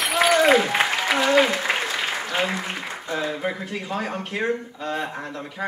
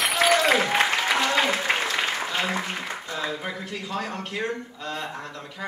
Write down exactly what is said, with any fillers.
Hello. Hello. Um, uh, very quickly, hi, I'm Kieran, uh, and I'm a character.